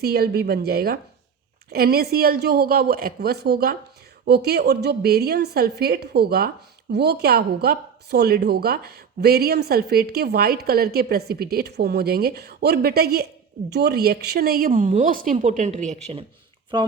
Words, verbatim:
C L भी बन जाएगा। एन ए सी एल जो होगा वो एक्वस होगा, ओके। और जो बेरियम सल्फेट होगा वो क्या होगा, सॉलिड होगा। बेरियम सल्फेट के वाइट कलर के प्रेसिपिटेट फॉर्म हो जाएंगे। और बेटा ये जो रिएक्शन है ये मोस्ट इंपॉर्टेंट रिएक्शन है। फ्रॉम